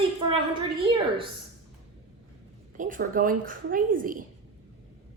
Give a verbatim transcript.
for a hundred years. Things were going crazy.